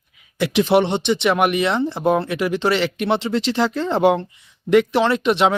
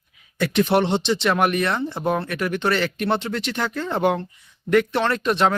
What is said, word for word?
একটি ফল হচ্ছে চ্যামালিয়াং এবং এটার ভিতরে একটি মাত্র বিচি থাকে এবং দেখতে অনেকটা জামের